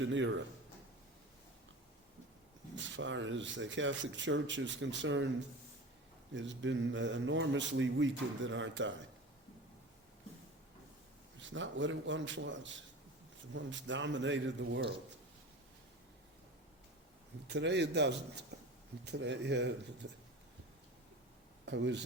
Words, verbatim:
era. As far as the Catholic Church is concerned, has been uh, enormously weakened in our time. It's not what it once was. It once dominated the world. Today it doesn't. Today, uh, I was